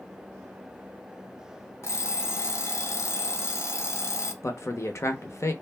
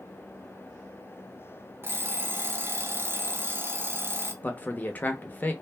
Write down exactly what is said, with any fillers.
But for the attractive face.